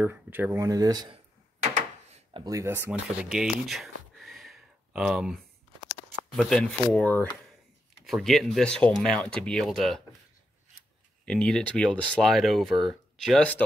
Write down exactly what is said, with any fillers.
whichever one it is. I believe that's the one for the gauge. Um, but then for for getting this whole mount to be able to, you need it to be able to slide over just a